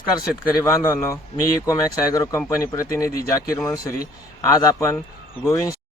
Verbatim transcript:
नमस्कार शेतकरी बांधवांनो, मी इकोमॅक्स ॲग्रो कंपनी प्रतिनिधी जाकीर मंसुरी। आज आपण गोविंद